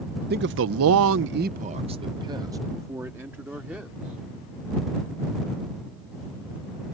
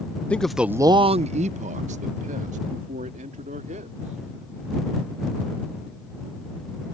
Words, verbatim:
Think of the long epochs that passed before it entered our heads.